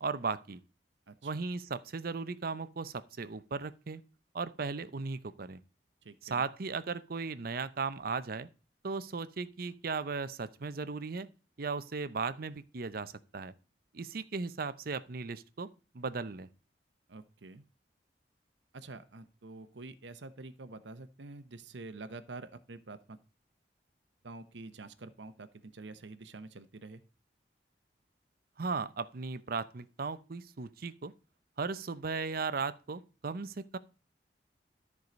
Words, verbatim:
और बाकी। अच्छा, वहीं सबसे ज़रूरी कामों को सबसे ऊपर रखें और पहले उन्हीं को करें। ठीक है। साथ ही अगर कोई नया काम आ जाए तो सोचे कि क्या वह सच में ज़रूरी है या उसे बाद में भी किया जा सकता है। इसी के हिसाब से अपनी लिस्ट को बदल लें। ओके। अच्छा अ, तो कोई ऐसा तरीका बता सकते हैं जिससे लगातार अपनी प्राथमिकताओं की जाँच कर पाऊँ ताकि दिनचर्या सही दिशा में चलती रहे? हाँ, अपनी प्राथमिकताओं की सूची को हर सुबह या रात को कम से कम